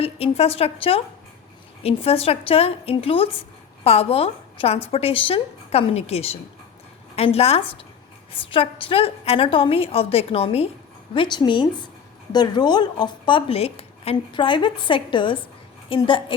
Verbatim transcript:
Infrastructure. Infrastructure includes power, transportation, communication. And last, structural anatomy of the economy, which means the role of public and private sectors in the